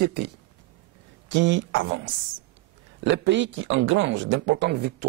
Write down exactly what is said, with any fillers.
sociétés qui avancent, les pays qui engrangent d'importantes victoires